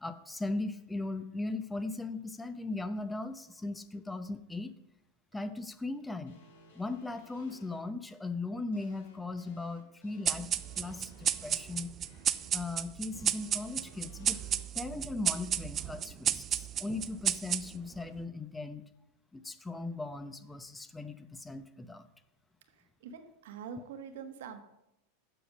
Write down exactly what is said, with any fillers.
up seventy, you know, nearly forty-seven percent in young adults since two thousand eight, tied to screen time. One platform's launch alone may have caused about three lakh plus depression uh, cases in college kids, but parental monitoring cuts risks. Only two percent suicidal intent with strong bonds versus twenty-two percent without. Even algorithms are